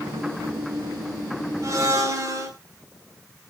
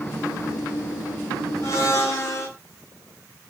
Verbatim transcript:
(no speech)